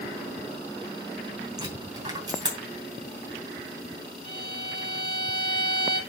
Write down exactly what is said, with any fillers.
(no speech)